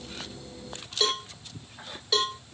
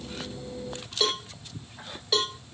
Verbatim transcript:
(no speech)